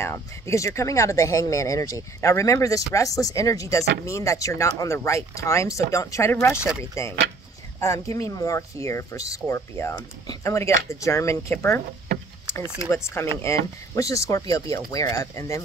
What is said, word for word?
now, because you're coming out of the Hangman energy. Now remember, this restless energy doesn't mean that you're not on the right time, so don't try to rush everything. Um, give me more here for Scorpio. I'm going to get the German Kipper and see what's coming in. What should Scorpio be aware of? And then